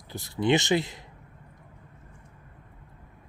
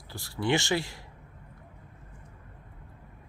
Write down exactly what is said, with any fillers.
тускніший.